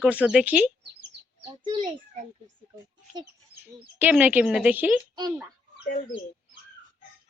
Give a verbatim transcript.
করছো দেখি কেমনে কেমনে দেখি